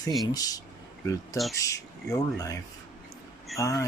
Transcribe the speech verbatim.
things will touch your life. I